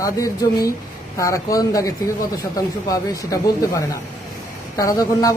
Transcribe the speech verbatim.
তাদের জমি তারা কোন দাগে থেকে কত শতাংশ পাবে সেটা বলতে পারে না। তারা যখন না